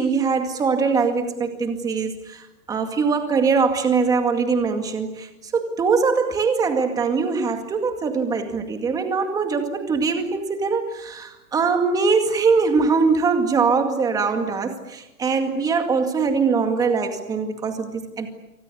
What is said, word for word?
We had shorter life expectancies, uh, fewer career option as I've already mentioned. So those are the things at that time you have to get settled by thirty. There were not more jobs, but today we can see there are amazing amount of jobs around us, and we are also having longer lifespan because of this